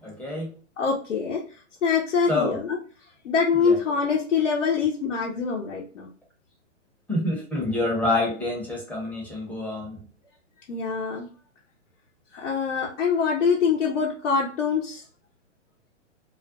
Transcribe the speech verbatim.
Okay. Okay, snacks are So, here. That means yeah. honesty level is maximum right now. You're right. Ten chess combination. Go on. Yeah. Uh, and what do you think about cartoons?